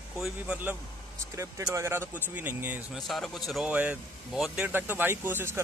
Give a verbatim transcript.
कोई भी मतलब स्क्रिप्टेड वगैरह तो कुछ भी नहीं है इसमें, सारा कुछ रॉ है। बहुत देर तक तो भाई कोशिश कर